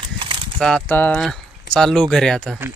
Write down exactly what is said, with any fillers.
तर आता चाललो घरी आता.